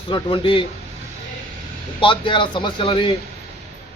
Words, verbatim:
ఉపాధ్యాయుల సమస్యలని